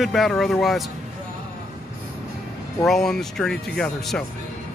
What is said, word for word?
Good, bad, or otherwise, we're all on this journey together. So